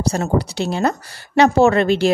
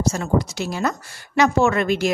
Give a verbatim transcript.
ஆப்ஷனை கொடுத்துட்டிங்கன்னா நான் போடுற வீடியோ